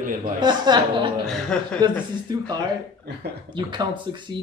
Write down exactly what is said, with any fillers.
advice. So, uh, because this is too hard. You can't succeed.